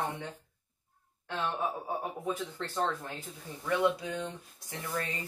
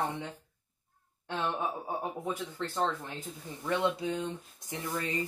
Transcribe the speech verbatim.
Um, uh, of which of the three stars won. You took between Rillaboom, Cinderace,